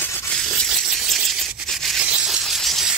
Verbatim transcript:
(no speech)